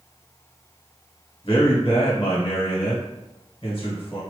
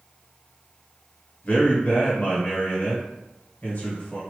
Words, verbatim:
"Very bad, my marionette," answered the farmer.